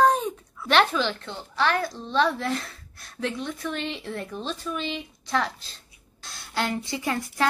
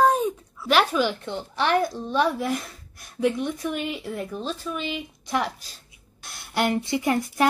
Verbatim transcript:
That's really cool. I love the, the glittery, the glittery touch. And she can stand